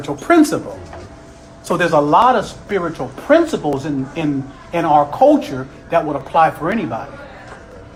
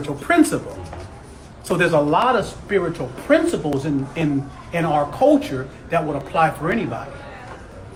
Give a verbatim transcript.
principle. So there's a lot of spiritual principles in, in, in our culture that would apply for anybody.